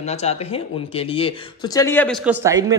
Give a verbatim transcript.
करना चाहते हैं उनके लिए। तो चलिए अब इसको साइड में